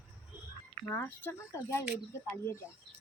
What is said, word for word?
মাছটা না তো গেল এদিকে পালিয়ে যায়।